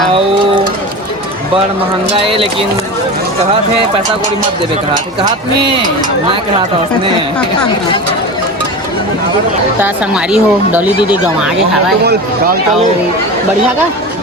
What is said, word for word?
बड़ महंगा है लेकिन कहत है पैसा कौड़ी मत देवे कहत कहत में ना कहत उसने ता संगवारी हो डॉली दीदी गंवा के हवा बढ़िया का